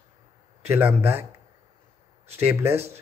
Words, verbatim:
Till I'm back. Stay blessed.